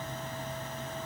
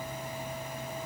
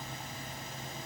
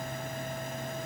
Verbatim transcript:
(no speech)